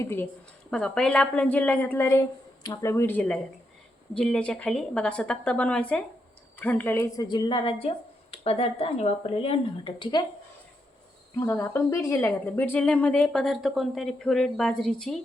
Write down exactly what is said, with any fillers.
किती बघा. पहिला आपला जिल्हा घेतला रे, आपला बीड जिल्हा घेतला. जिल्ह्याच्या खाली बघा असं तक्ता बनवायचा आहे. फ्रंटला लिहायचं जिल्हा, राज्य, पदार्थ आणि वापरलेले अन्न घटक. ठीक आहे. बघा आपण बीड जिल्हा घेतला. बीड जिल्ह्यामध्ये पदार्थ कोणता रे? फ्लोरेट बाजरीची